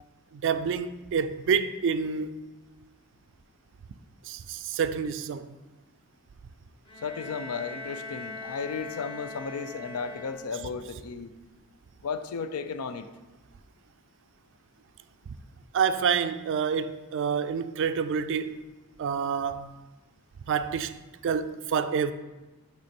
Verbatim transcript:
dabbling a bit in Satanism. Certism, uh, interesting. I read some summaries and articles about it. What's your take on it? I find uh, it uh, incredibly uh, particle for a